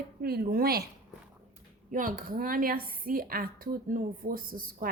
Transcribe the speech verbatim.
plus loin. Un grand merci à tous nouveaux subscribers.